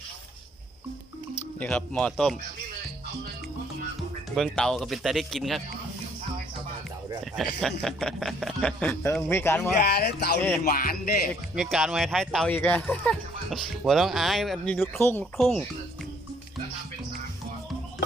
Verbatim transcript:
นี่ครับหม้อต้มเบื้องเตาก็เป็นแต่ได้กินครับมีการมาเตาดีหวานเด้มีการมาท้ายเตาอีกอะว่าต้องอายมีลูกทุ่งลูกทุ่ง